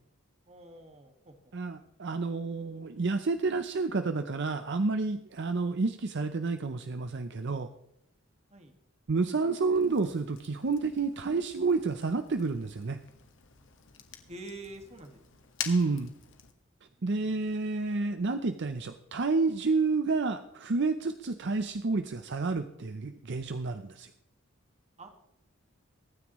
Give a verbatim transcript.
あ、あの、痩せてらっしゃる方だから、あんまり、あの、意識されてないかもしれませんけど、はい。無酸素運動をすると基本的に体脂肪率が下がってくるんですよね。へえ、そうなんですね。うん。で、なんて言ったらいいんでしょう。体重が増えつつ体脂肪率が下がるっていう現象になるんですよ。あ、